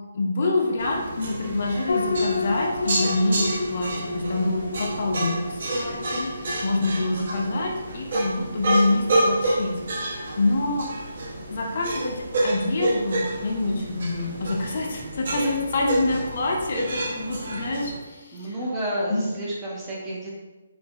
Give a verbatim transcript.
Был вариант, мне предложили заказать и заменить платье. То есть там был каталог, можно было заказать и как будто бы на месте подшить. Но заказывать одежду я не очень люблю. А заказать, заказать свадебное платье, это как будто, знаешь... Много слишком всяких деталей.